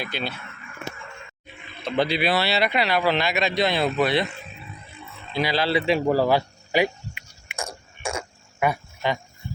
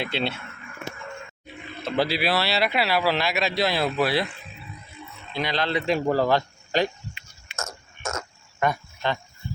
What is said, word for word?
તો બધી ભેગો અહીંયા રાખે ને આપણો નાગરાજ જો અહીંયા ઊભો છે એને લાલ દઈને બોલો વાલ હા હા